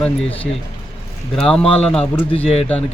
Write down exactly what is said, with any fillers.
చేసి గ్రామాలను అభివృద్ధి చేయడానికి